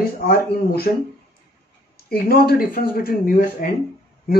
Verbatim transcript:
are in motion. Ignore the difference between mu s and mu.